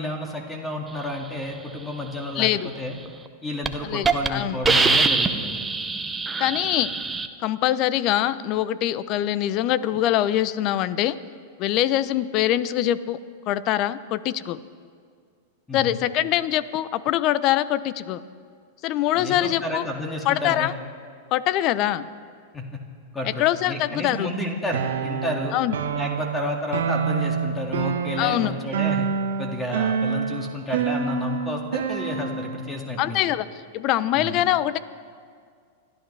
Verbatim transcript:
ఏమన్నా సఖ్యంగా ఉంటున్నారా అంటే కుటుంబం మధ్యలో లేదు. లేకపోతే ఈళ్ళిద్దరూ లేదు. కొట్టుకోవడం, అవును. విడిపోవడం ఇవే జరుగుతున్నాయి. కానీ కంపల్సరీగా నువ్వొకటి ఒకళ్ళని నిజంగా ట్రూగా లవ్ చేస్తున్నావంటే వెళ్ళేసేసి మీ పేరెంట్స్‌కి జెప్పు. కొడతారా? కొట్టించుకో. సరే హ్మ్. సెకండ్ టైమ్ జెప్పు. అప్పుడు కొడతారా? కొట్టించుకో. సరే ఏం మూడోసారి జెప్పు. చూస్తారంటే అర్థం కొడతారా? చేసుకుంటారుగా. కొట్టరు గదా! కొట్టరు. ఎక్కడో ఒకసారి ఏ కనీసం తగ్గుతారు. ముందు ఇంటారు. ఇంటారు. అవును. లేకపోతే తర్వాత తర్వాత అర్థం చేసుకుంటారు. ఓకేలే అవును. మంచోడే కొద్దిగా పిల్లని చూసుకుంటాడులే అన్న నమ్మకం వస్తే పెళ్లి చేసేస్తారు ఇప్పుడు చేసినట్టు అంతే మీరు. గదా! ఇప్పుడు హ్మ్. అమ్మాయిలకైనా ఒకటే